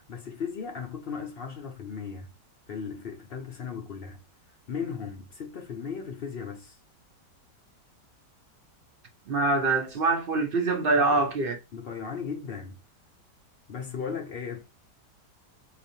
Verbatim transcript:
بس الفيزياء انا كنت ناقص عشرة في المية في ال... في في تالتة ثانوي كلها، منهم ستة في المية في الفيزياء بس. ما ده صباح الفل، الفيزياء مضيعاك يعني. مضيعاني جدا. بس بقولك ايه،